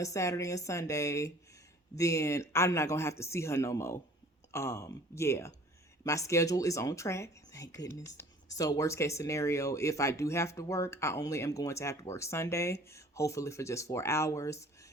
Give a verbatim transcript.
Saturday and Sunday, then I'm not gonna have to see her no more. Um, yeah, my schedule is on track, thank goodness. So worst case scenario, if I do have to work, I only am going to have to work Sunday, hopefully for just four hours.